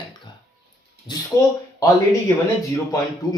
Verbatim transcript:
का, जिसको already given है जीरो पॉइंट टू